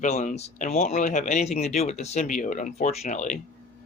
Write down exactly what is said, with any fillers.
villains, and won't really have anything to do with the symbiote, unfortunately.